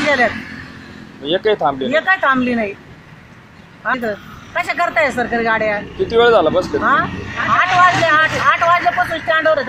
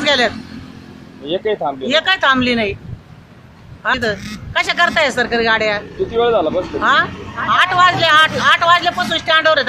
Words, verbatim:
गेल्यात काही थांबली काही थांबली नाही. कशा करताय सरकारी गाड्या? किती वेळ झाला बस? हा आठ वाजले आठ आठ वाजल्यापासून स्टँडवर